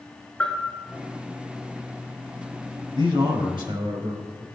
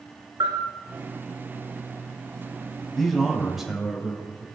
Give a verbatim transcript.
These honors, however